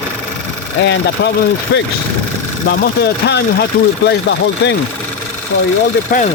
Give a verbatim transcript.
and the problem is fixed. But most of the time you have to replace the whole thing. So it all depends.